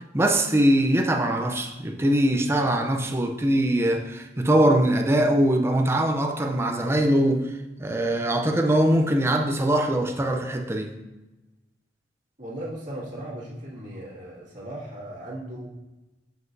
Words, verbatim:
بس يتعب على نفسه، يبتدي يشتغل على نفسه، ويبتدي يطور من أدائه ويبقى متعاون أكتر مع زمايله. آه، أعتقد إن هو ممكن يعدي صلاح لو اشتغل في الحتة دي. والله بص، انا بصراحه بشوف ان آه، صلاح آه، عنده